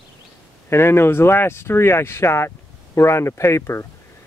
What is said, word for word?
And then those last three I shot were on the paper.